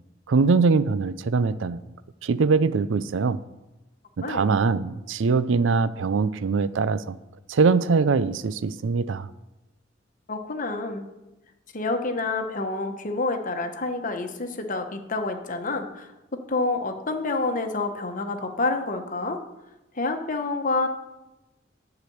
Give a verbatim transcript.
긍정적인 변화를 체감했다는 그 피드백이 늘고 있어요. 정말? 다만 지역이나 병원 규모에 따라서 그 체감 차이가 있을 수 있습니다. 그렇구나. 지역이나 병원 규모에 따라 차이가 있을 수도 있다고 했잖아. 보통 어떤 병원에서 변화가 더 빠른 걸까? 대학병원과